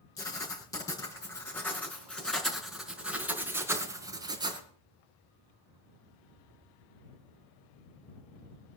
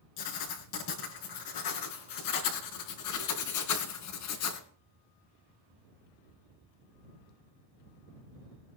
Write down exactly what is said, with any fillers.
(no speech)